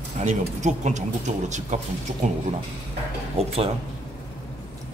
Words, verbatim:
아니면 무조건 전국적으로 집값은 무조건 오르나? 없어요?